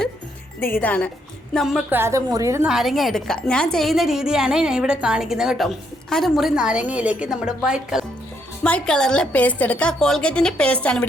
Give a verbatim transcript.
ഇതാണ് നമുക്ക് അരമുറി ഒരു നാരങ്ങ എടുക്കാം. ഞാൻ ചെയ്യുന്ന രീതിയാണ് ഞാൻ ഇവിടെ കാണിക്കുന്നത് കേട്ടോ. അരമുറി നാരങ്ങയിലേക്ക് നമ്മുടെ വൈറ്റ് കളർ വൈറ്റ് കളറിലെ പേസ്റ്റ് എടുക്കുക. കോൾഗേറ്റിൻ്റെ പേസ്റ്റാണ് ഇവിടെ